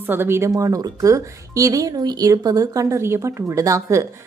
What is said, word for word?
சதவீதமானோருக்கு இதய நோய் இருப்பது கண்டறியப்பட்டுள்ளதாக